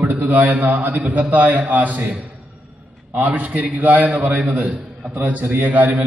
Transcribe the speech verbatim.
പ്പെടുത്തുക എന്ന അതിബൃഹത്തായ ആശയം ആവിഷ്കരിക്കുക എന്ന് പറയുന്നത് അത്ര ചെറിയ കാര്യമല്ല.